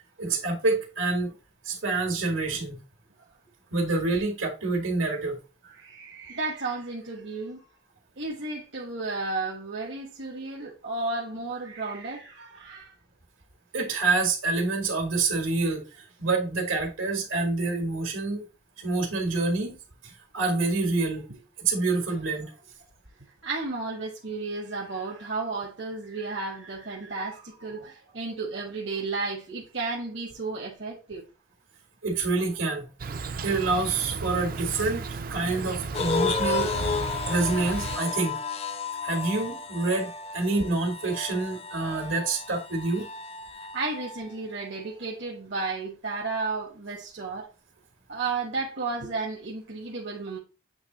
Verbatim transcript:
It's epic and spans generation with a really captivating narrative. That sounds intriguing. Is it uh, very surreal or more grounded? It has elements of the surreal, but the characters and their emotion emotional journey are very real. It's a beautiful blend. I'm always curious about how authors we have the fantastical into everyday life. It can be so effective. It really can. It allows for a different kind of emotional resonance, I think. Have you read any non-fiction uh, that stuck with you? I recently read Dedicated by Tara Westor. Uh, that was an incredible memoir.